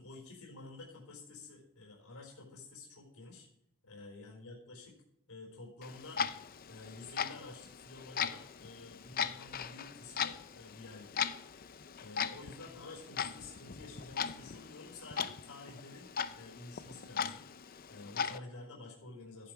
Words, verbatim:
O iki firmanın da kapasitesi, e, araç kapasitesi çok geniş. E, yani yaklaşık e, toplamda e, yüz elli araçlık filolarında e, bunlardan büyük kısmı e, bir yerde. E, o yüzden araç konusunda sıkıntı yaşayacağımızı düşünmüyorum. Sadece tarihlerin e, uyuşması lazım. E, bu tarihlerde başka organizasyon